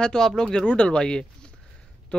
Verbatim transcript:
है तो आप लोग ज़रूर डलवाइए। तो